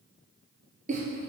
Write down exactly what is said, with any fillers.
(no speech)